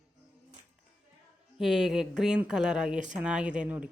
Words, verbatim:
ಹೇಗೆ green colour ಆಗಿ ಎಷ್ಟು ಚೆನ್ನಾಗಿದೆ ನೋಡಿ.